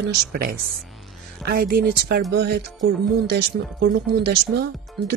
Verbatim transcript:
në shpresë. A e dini çfarë bëhet kur mundesh, kur nuk mundesh më?